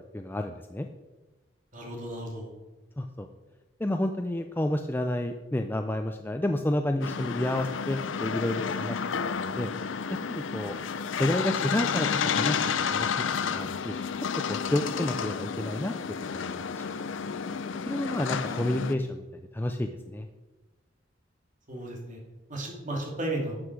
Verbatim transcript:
っていうのがあるんですね。なるほどなるほど。そうそう。で、ま、ほんとに顔も知らない、ね、名前も知らない、でもその場に一緒に居合わせて、こう色々と話してたので、やっぱりこう、世代が違うからこそ話してて楽しいっていうのもあるし、ちょっとこう気をつけなければいけないなっていうところがあります。それもまあ、なんかコミュニケーションみたいで楽しいですね。そうですね。ま、しゅま、初対面の